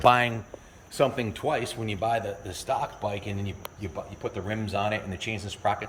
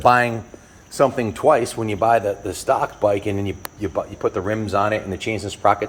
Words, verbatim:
buying something twice when you buy the, the stock bike and then you, you, you put the rims on it and the chains and sprockets